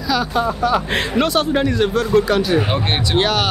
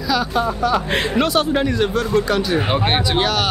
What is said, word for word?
No, South Sudan is a very good country. Okay, it's a yeah.